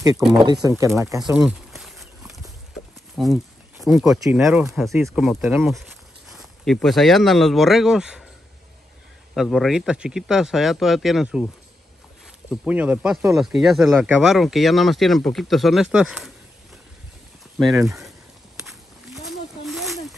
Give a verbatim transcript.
que como dicen que en la casa un, un, un cochinero, así es como tenemos. Y pues allá andan los borregos, las borreguitas chiquitas, allá todavía tienen su, su puño de pasto. Las que ya se la acabaron, que ya nada más tienen poquito, son estas. Miren.